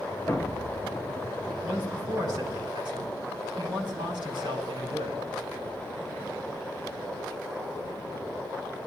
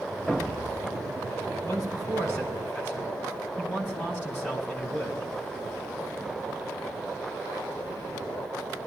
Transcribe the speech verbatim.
Once before, said the professor, he once lost himself in the wood.